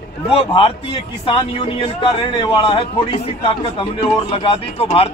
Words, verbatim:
वो भारतीय किसान यूनियन का रहने वाला है। थोड़ी सी ताकत हमने और लगा दी तो भारत